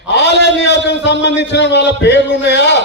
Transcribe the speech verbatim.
ఆలయ నియోజకం సంబంధించిన వాళ్ళ పేర్లు ఉన్నాయా?